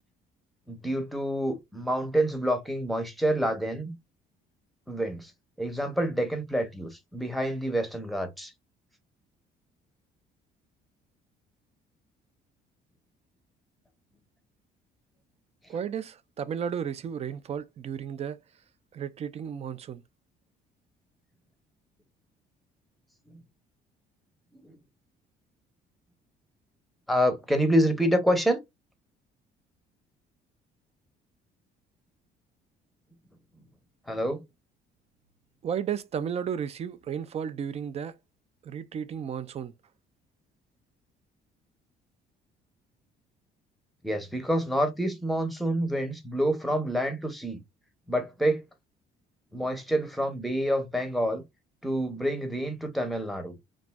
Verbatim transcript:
due to mountains blocking moisture rather than winds. Example, Deccan Plateaus behind the Western Ghats. Why does Tamil Nadu receive rainfall during the retreating monsoon? Uh, can you please repeat the question? Hello? Why does Tamil Nadu receive rainfall during the retreating monsoon? Yes, because northeast monsoon winds blow from land to sea, but pick moisture from Bay of Bengal to bring rain to Tamil Nadu.